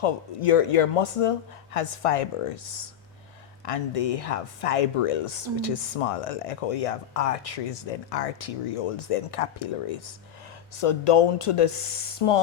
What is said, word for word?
how your, your muscle has fibers and they have fibrils, mm-hmm. which is smaller, like how you have arteries, then arterioles, then capillaries. So down to the small